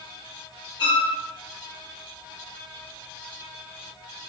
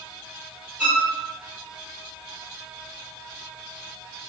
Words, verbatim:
(no speech)